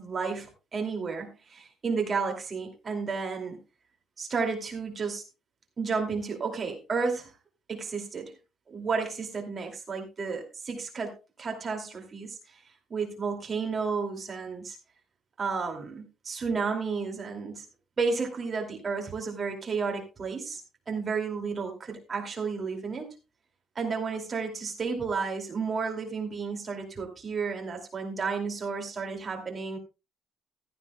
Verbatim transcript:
life anywhere in the galaxy, and then started to just jump into, okay, Earth existed. What existed next? Like the six cat- catastrophes with volcanoes and um, tsunamis, and basically that the Earth was a very chaotic place and very little could actually live in it. And then when it started to stabilize, more living beings started to appear, and that's when dinosaurs started happening.